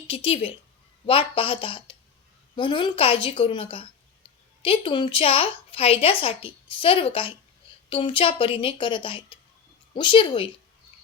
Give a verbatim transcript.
किती वेळ वाट पाहत आहात, म्हणून काळजी करू नका. ते तुमच्या फायद्यासाठी सर्व काही तुमच्या परीने करत आहेत. उशीर होईल